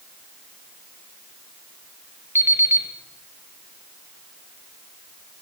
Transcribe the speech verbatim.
(no speech)